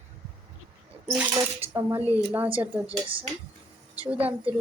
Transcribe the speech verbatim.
దీంట్లో మళ్ళీ లాంచర్ తోటి చేస్తాం. చూద్దాం తిరుగు